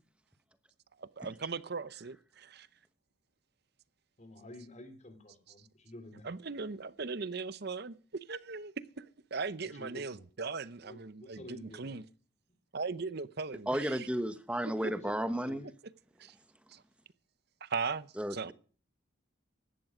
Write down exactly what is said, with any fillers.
I've come across it. Well, how you how you come across one? What you doing again? I've been in, I've been in the nail salon. I ain't getting my nails done. I mean, like getting clean. I ain't getting no color. All you gotta do is find a way to borrow money. Huh? So, so